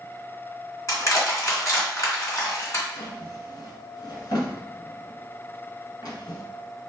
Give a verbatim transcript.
(no speech)